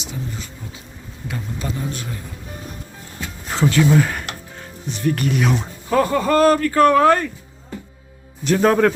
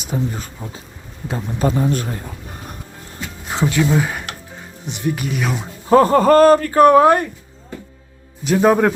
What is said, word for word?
Jestem już pod domem pana Andrzeja. Wchodzimy z Wigilią. Ho, ho, ho, Mikołaj! Dzień dobry.